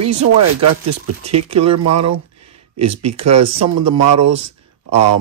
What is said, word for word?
The reason why I got this particular model is because some of the models um,